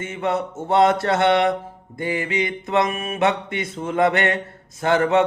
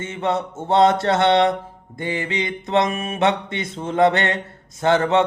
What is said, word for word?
शिव उवाच देवी त्वं भक्तिसुलभे सर्व